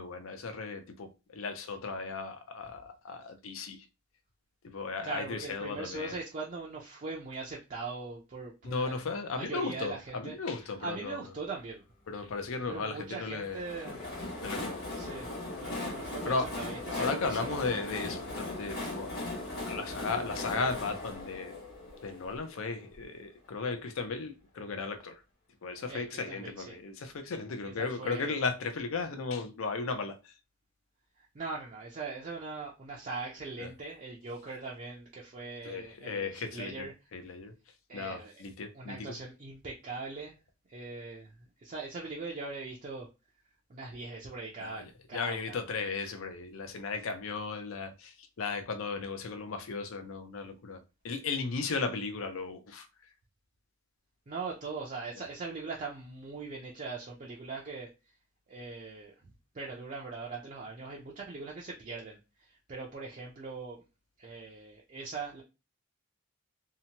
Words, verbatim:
Bueno, ese re, tipo, le alzó otra vez a, a, a D C. Tipo, a, a Claro, porque Idris el Elba primer Suicide también. Squad no, no fue muy aceptado por, por No, la no fue. A mí me mayoría de la gustó. A mí gente. me gustó, A pero mí me no. gustó también, Pero me parece que no- pero a la gente mucha no le, gente, no le gustó. sí, no, no fue un Pero resultado ahora que inesperado. hablamos de, de eso, de, tipo, la saga, la saga de Batman de, de Nolan fue, eh, creo que Christian Bale, creo que era el actor. Tipo, esa fue El Christian excelente Bale, para mí. sí. Esa fue excelente. Creo Esa que, creo que en fue. las tres películas no, no hay una mala. No, no, no, esa, esa es una, una saga Eh, excelente. El Joker también, que fue eh, eh, Heath Heath Ledger, Ledger, Heath Ledger. No, eh, nítido, una nítido. actuación impecable. Eh, esa, esa película yo habré visto unas diez veces por ahí No, ya, cada, ya cada habré visto una. tres veces por ahí. La escena del camión, la, la de cuando negocia con los mafiosos, no, una locura. El, el inicio de la película, lo, uf. No, todo, o sea, esa, esa película está muy bien hecha. Son películas que eh, perduran, ¿verdad? Durante los años. Hay muchas películas que se pierden. Pero, por ejemplo, eh, esa,